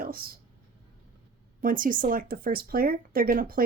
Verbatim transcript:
Once you select the first player, they're going to play